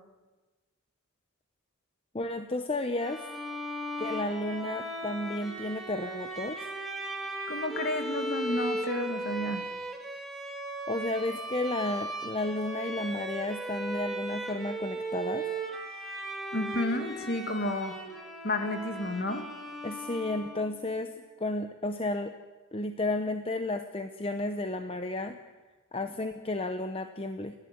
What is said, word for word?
Bueno, ¿tú sabías que la luna también tiene terremotos? ¿Cómo crees? No, no, no, cero lo sabía. O sea, ¿ves que la, la luna y la marea están de alguna forma conectadas? Ujú, sí, como magnetismo, ¿no? Eh, Sí, entonces, con, o sea, literalmente las tensiones de la marea hacen que la luna tiemble.